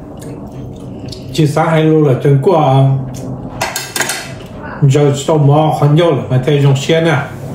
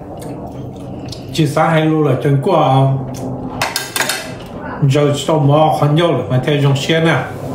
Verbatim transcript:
chỉ xã hay luôn là chân qua rồi sau mò khoan nhau là mà theo dòng xe nè